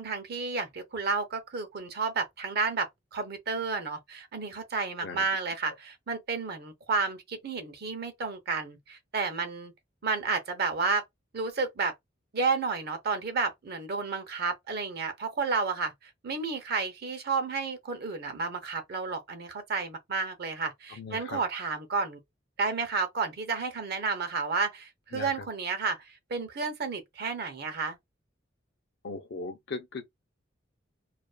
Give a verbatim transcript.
ทั้งที่อย่างที่คุณเล่าก็คือคุณชอบแบบทางด้านแบบคอมพิวเตอร์อะเนาะอันนี้เข้าใจใช่มากๆเลยค่ะมันเป็นเหมือนความคิดเห็นที่ไม่ตรงกันแต่มันมันอาจจะแบบว่ารู้สึกแบบแย่หน่อยเนาะตอนที่แบบเหมือนโดนบังคับอะไรอย่างเงี้ยเพราะคนเราอะค่ะไม่มีใครที่ชอบให้คนอื่นอะมาบังคับเราหรอกอันนี้เข้าใจมากๆเลยค่ะต้องเลยงั้นขอครับถามก่อนได้ไหมคะก่อนที่จะให้คำแนะนำอะค่ะว่าเพื่อนได้ครับคนเนี้ยค่ะเป็นเพื่อนสนิทแค่ไหนอะคะโอ้โฮก็ก็